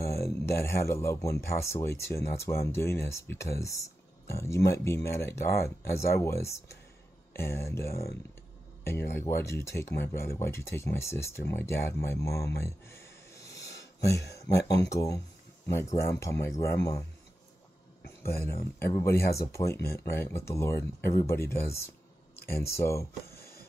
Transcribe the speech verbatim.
uh, that had a loved one pass away too, and that's why I'm doing this, because uh, you might be mad at God, as I was, and um, and you're like, why did you take my brother? Why did you take my sister, my dad, my mom, my my my uncle, my grandpa, my grandma? But um, everybody has an appointment, right, with the Lord. Everybody does. And so